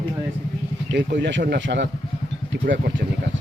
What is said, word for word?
এই কৈলাসর না সারা ত্রিপুরা করছেন এই কাজ?